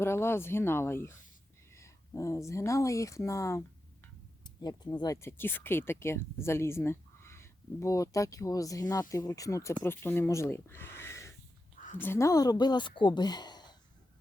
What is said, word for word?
брала, згинала їх. Згинала їх на, як це називається, тіски таке залізне. Бо так його згинати вручну це просто неможливо. Згинала, робила скоби.